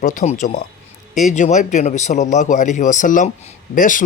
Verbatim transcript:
প্রথম জুমা। এই জুমায় প্রিয় নবী সাল্লাল্লাহু আলাইহি ওয়াসাল্লাম বেশ